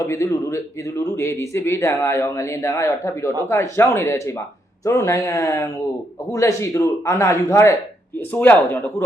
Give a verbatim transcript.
ပြည်သူလူထုပြည်သူလူထုတွေဒီစစ်ဘေးဒဏ်ကရောငလင်ဒဏ်ကရောထပ်ပြီးတော့ဒုက္ခရောက်နေတဲ့အချိန်မှာကျွန်တော်တို့နိုင်ငံကိုအခုလက်ရှိသူတို့အာဏာယူထားတဲ့ဒီအစိုးရကိုကျွန်တော်တခု